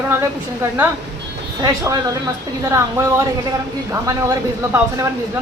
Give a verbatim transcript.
आलो ट्युशनकडनं फ्रेश वगैरे झाले मस्त की जरा आंघोळ वगैरे केले कारण की घामाने वगैरे भिजलो पावसाने पण भिजलो